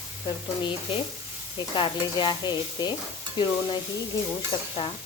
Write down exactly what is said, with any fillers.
तर तुम्ही इथे हे कारले जे आहे ते फिरवूनही घेऊ शकता.